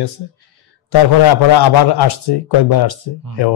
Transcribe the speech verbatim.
তারপরে আপনারা আবার আসছি, কয়েকবার আসছি।